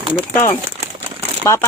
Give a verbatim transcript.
Ano to? Papa